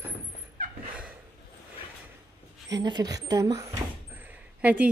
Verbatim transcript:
هنا في الخدامه هذه